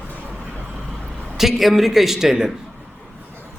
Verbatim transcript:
ঠিক আমেরিকা স্টাইলের।